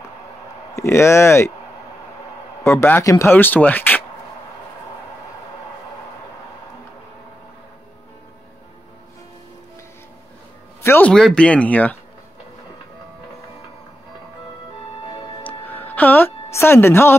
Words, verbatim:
Yay. We're back in Postwick. Feels weird being here. Huh? Sand and hop.